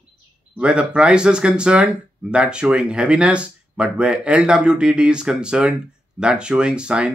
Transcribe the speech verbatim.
Where the price is concerned, that's showing heaviness. But where L W T D is concerned, that's showing signs